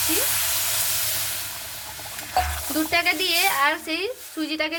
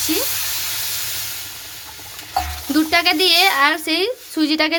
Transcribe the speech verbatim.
দুধটাকে দিয়ে আর সেই সুজিটাকে